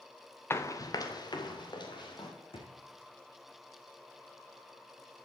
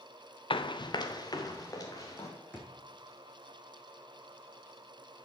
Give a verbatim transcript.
(no speech)